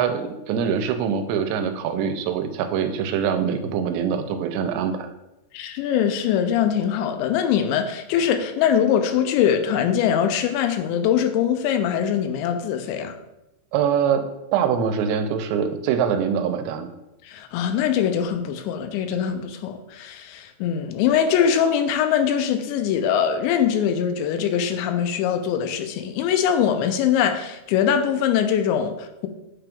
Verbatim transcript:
可能人事部门会有这样的考虑，所以才会就是让每个部门领导都会这样的安排。是是，这样挺好的。那你们就是那如果出去团建，然后吃饭什么的，都是公费吗？还是说你们要自费啊？呃，大部分时间都是最大的领导买单。啊，那这个就很不错了，这个真的很不错。嗯，因为就是说明他们就是自己的认知里，就是觉得这个是他们需要做的事情。因为像我们现在绝大部分的这种